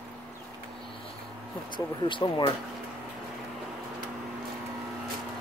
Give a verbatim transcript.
It's over here somewhere.